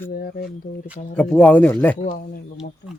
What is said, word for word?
വേറെ എന്തോ ഒരു കളർ പൂവാകുന്നേ ഉള്ളൂ. പൂവാകുന്നേ ഉള്ളൂ. മൊത്തം